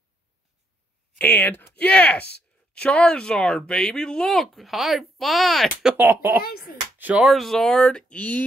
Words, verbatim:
And, yes! Charizard, baby! Look! High five! Charizard E